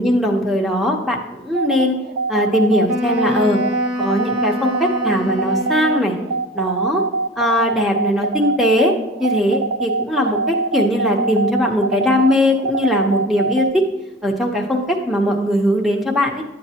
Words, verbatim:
Nhưng đồng thời đó bạn cũng nên, à, tìm hiểu xem là, ờ, có những cái phong cách nào mà nó sang này, nó, ờ, đẹp này, nó tinh tế, như thế thì cũng là một cách, kiểu như là, tìm cho bạn một cái đam mê cũng như là một niềm yêu thích ở trong cái phong cách mà mọi người hướng đến cho bạn ấy.